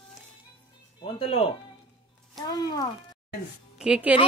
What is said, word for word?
Póntelo. ¿Qué quería?